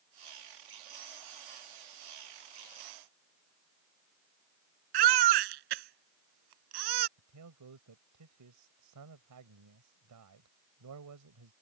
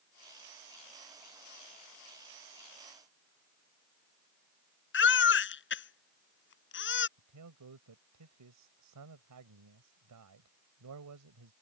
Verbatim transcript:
The tale goes that Tiphys, son of Hagnias, died, nor was it his